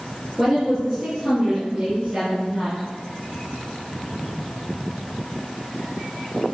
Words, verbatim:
when it was the six hundred eighty-seventh night.